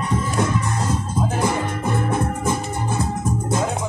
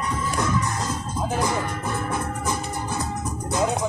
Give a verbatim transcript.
Ada